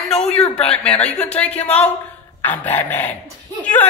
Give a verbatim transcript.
I know you're Batman. Are you gonna take him out? I'm Batman. You